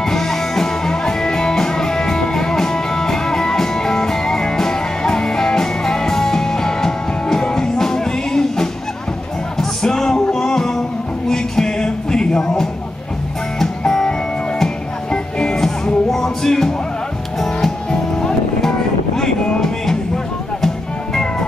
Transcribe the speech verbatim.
If you want to, you can bleed on me.